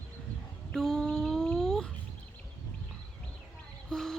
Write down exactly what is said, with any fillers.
two